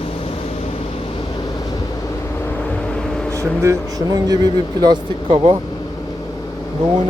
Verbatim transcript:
Şimdi şunun gibi bir plastik kaba numune